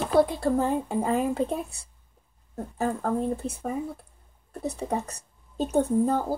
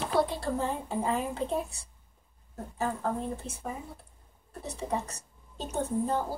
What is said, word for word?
Look, I can mine an iron pickaxe. Um, I mean a piece of iron. Look, look at this pickaxe. It does not look